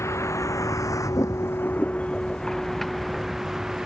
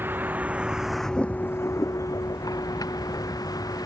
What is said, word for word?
(no speech)